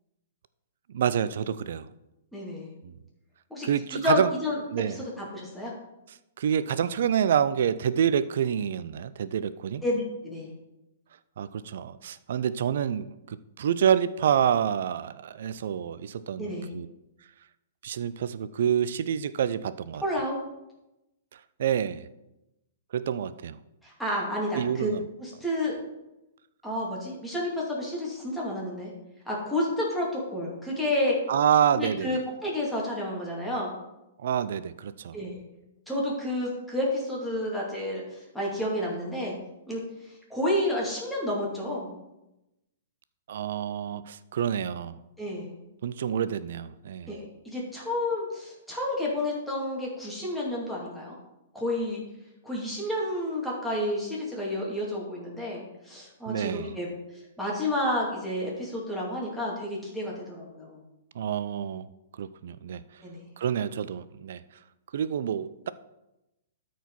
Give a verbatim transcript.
맞아요. 저도 그래요. 네네. 음. 혹시 그 주 그전 가장 이전 네. 에피소드 다 보셨어요? 그게 가장 최근에 나온 게 데드 레코닝이었나요? 데드 레코닝? 네네네네. 아 그렇죠. 아 근데 저는 그 부르즈 할리파에서 있었던 네네. 그 미션 임파서블 그 시리즈까지 봤던 것 같아요. 폴아웃? 예. 그랬던 것 같아요. 아 그 아니다. 그 이후로는 고스트 아 뭐지? 미션 임파서블 시리즈 진짜 많았는데. 아 고스트 프로토콜 그게 아 정말 그 네네네. 꼭대기에서 촬영한 거잖아요. 아 네네. 그렇죠. 예. 저도 그 그 에피소드가 제일 많이 기억에 남는데 이거 거의 한 십 년 넘었죠. 어 그러네요. 예. 본지 좀 오래됐네요. 예. 예. 이게 처음 처음 개봉했던 게 구십 몇 년도 아닌가요? 거의, 거의 이십 년 가까이 시리즈가 이어 이어져 오고 있는데 아 지금 네. 이게 마지막 이제 에피소드라고 하니까 되게 기대가 되더라고요. 어 그렇군요. 네. 네네. 그러네요 저도. 네. 그리고 뭐 딱